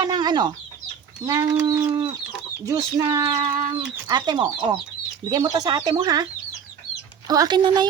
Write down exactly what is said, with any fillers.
ng ano, ng juice ng ate mo. Oh, bigay mo to sa ate mo ha. O, akin na na yun.